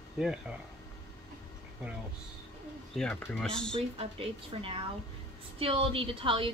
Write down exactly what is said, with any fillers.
Yeah. What else? Yeah, pretty much. Yeah, brief updates for now. Still need to tell you